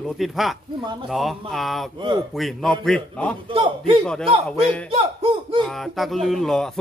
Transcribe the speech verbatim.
lô tít pha đó à cú quỳ nọ quỳ đó đi vào đây ở về à ta lư lọ